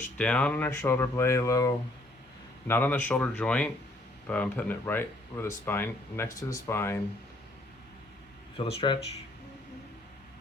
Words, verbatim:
down on our shoulder blade a little, not on the shoulder joint, but I'm putting it right where the spine, next to the spine. Feel the stretch?